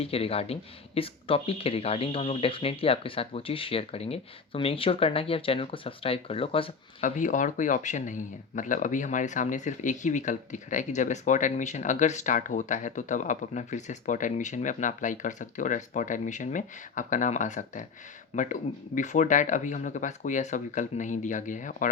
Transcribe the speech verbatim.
के रिगार्डिंग इस टॉपिक के रिगार्डिंग तो हम लोग डेफिनेटली आपके साथ वो चीज़ शेयर करेंगे। तो मेक श्योर करना कि आप चैनल को सब्सक्राइब कर लो, बिकॉज अभी और कोई ऑप्शन नहीं है। मतलब अभी हमारे सामने सिर्फ एक ही विकल्प दिख रहा है कि जब स्पॉट एडमिशन अगर स्टार्ट होता है तो तब आप अपना फिर से स्पॉट एडमिशन में अपना अप्लाई कर सकते हो और स्पॉट एडमिशन में आपका नाम आ सकता है। बट बिफोर डैट अभी हम लोग के पास कोई ऐसा विकल्प नहीं दिया गया है और